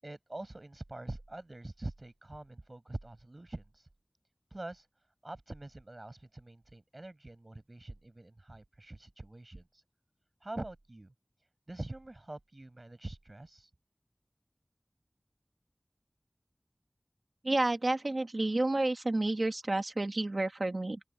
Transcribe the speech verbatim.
It also inspires others to stay calm and focused on solutions. Plus, optimism allows me to maintain energy and motivation even in high pressure situations. How about you? Does humor help you manage stress? Yeah, definitely. Humor is a major stress reliever for me.